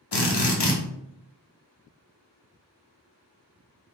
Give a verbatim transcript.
(no speech)